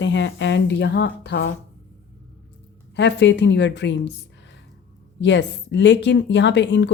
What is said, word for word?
सकते हैं। एंड यहाँ था have faith in your dreams, yes, लेकिन यहाँ पे इनको